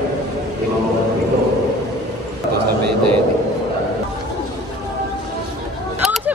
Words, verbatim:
Sampai itu.